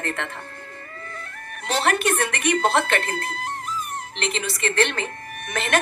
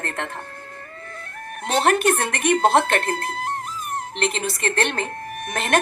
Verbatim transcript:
देता था। मोहन की जिंदगी बहुत कठिन थी, लेकिन उसके दिल में मेहनत